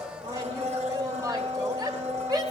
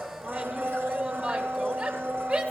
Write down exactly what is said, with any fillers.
Can you hold my donut?